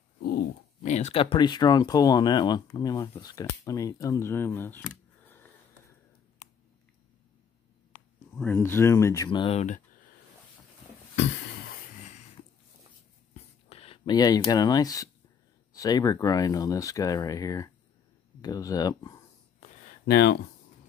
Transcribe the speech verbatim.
Ooh, man, it's got a pretty strong pull on that one. Let me lock this guy. Let me unzoom this. We're in zoomage mode. But yeah, you've got a nice saber grind on this guy right here. Goes up. Now,